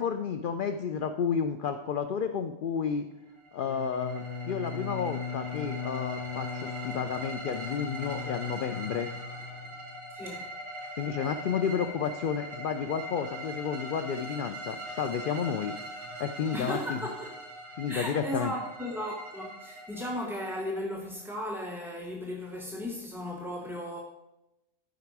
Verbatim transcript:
fornito mezzi tra cui un calcolatore con cui uh, io la prima volta che uh, faccio questi pagamenti a giugno e a novembre, sì. Quindi c'è un attimo di preoccupazione, sbagli qualcosa, due secondi, guardia di finanza, salve siamo noi, è finita un attimo, finita direttamente. Esatto, esatto. Diciamo che a livello fiscale i liberi professionisti sono proprio